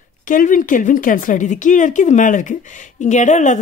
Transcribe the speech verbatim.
Kelvin kelvin cancel ஆகிடுது. கீழே இருக்குது, இது மேலே இருக்குது. இங்கே இடம் இல்லாத